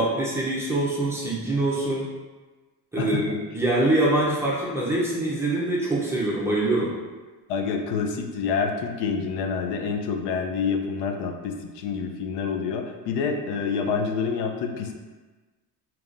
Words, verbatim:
Muhabbet serisi olsun, Silgin olsun, e, yerli yabancı fark etmez. Hepsini izledim ve çok seviyorum, bayılıyorum. Aga klasiktir ya. Her Türk gencinin herhalde en çok beğendiği yapımlar Dabbe Sitchin gibi filmler oluyor. Bir de e, yabancıların yaptığı Pis